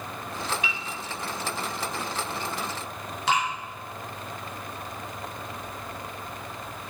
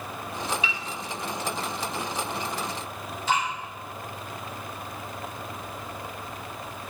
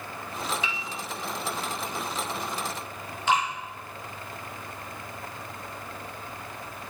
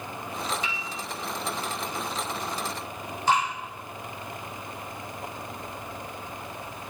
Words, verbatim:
(no speech)